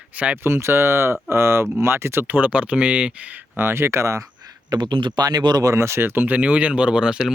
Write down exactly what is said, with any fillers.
साहेब तुमचं मातीचं थोडंफार तुम्ही हे करा. तर मग तुमचं पाणी बरोबर नसेल, तुमचं नियोजन बरोबर नसेल.